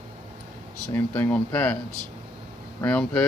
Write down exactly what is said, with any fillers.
Same thing on pads. Round peg.